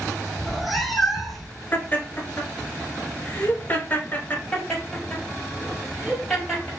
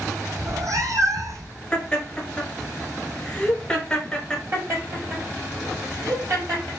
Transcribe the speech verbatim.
(no speech)